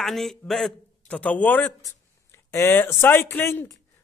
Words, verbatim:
يعني بقت تطورت. سايكلينج